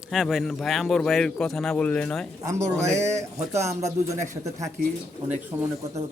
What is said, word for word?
হ্যাঁ ভাই, ভাই আম্বর ভাইয়ের কথা না বললে নয়। আম্বর ভাই হয়তো আমরা দুজন একসাথে থাকি, অনেক সময় কথা